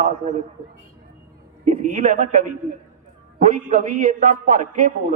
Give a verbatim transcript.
ਇਹ ਫੀਲ ਹੈ ਨਾ ਕਵੀ ਦੀ। ਕੋਈ ਕਵੀ ਏਦਾਂ ਭਰ ਕੇ ਬੋਲ